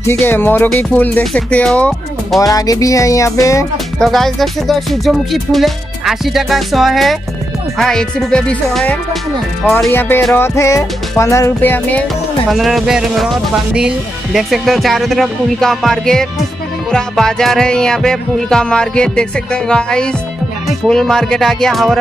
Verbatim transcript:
ठीक है, मोरों की फूल देख सकते हो और आगे भी है यहाँ पे। तो गाइस देख सकते हो सूरजमुखी फूल है, अस्सी टका सौ है, हाँ एक सौ रुपये भी सौ है। और यहाँ पे रॉथ है पंद्रह रुपया में, पंद्रह रुपये रॉथ बंदिल। देख सकते हो चारों तरफ फूल का मार्केट, पूरा बाजार है यहाँ पे, फूल का मार्केट देख सकते हो गाइस। फूल मार्केट आ गया हावड़ा।